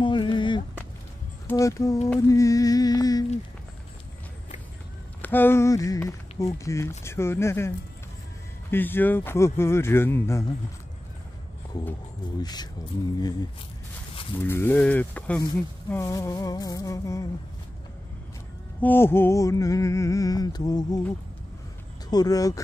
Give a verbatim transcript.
멀리 가더니 가을이 오기 전에 잊어버렸나 고향의 물레방아. 오늘도 돌아가